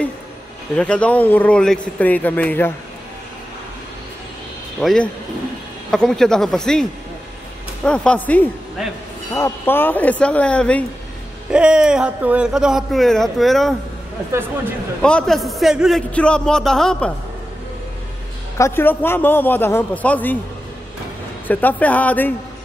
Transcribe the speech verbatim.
Eu já quero dar um rolê com esse trem também já. Olha. Ah, como que é da rampa assim? Ah, facinho? Leve. Rapaz, esse é leve, hein? Ei, ratoeira, cadê o ratoeira? Ratoeira. Mas tá escondido. Ó, oh, você viu o jeito que tirou a moto da rampa? O cara tirou com a mão a moto da rampa, sozinho. Você tá ferrado, hein?